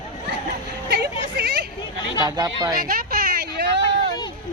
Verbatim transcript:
Kayo po si? Tagapay. Tagapay.